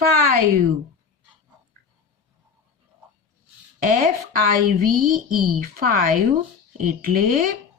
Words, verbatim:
five. F I V E five એટલે